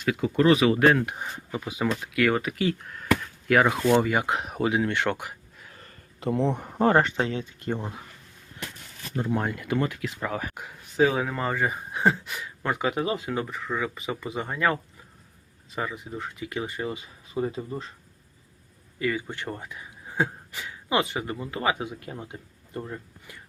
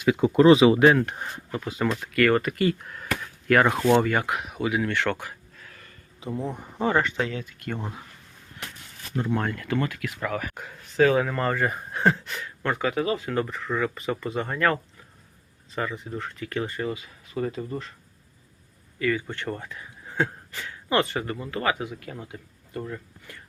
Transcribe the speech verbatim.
від кукурузи один, допустимо, такий і отакий, я рахував як один мішок. Тому, а решта є такі вон нормальні, тому такі справи. Сили нема вже, можна сказати, зовсім добре, що вже все позаганяв. Зараз іду, що тільки лишилось сходити в душ і відпочивати. Ну от ще демонтувати, закинути, то вже